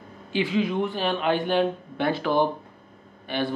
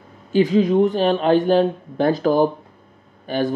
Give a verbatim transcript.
If you use an island bench top as